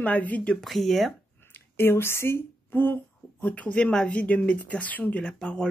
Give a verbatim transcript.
ma vie de prière et aussi pour retrouver ma vie de méditation de la parole.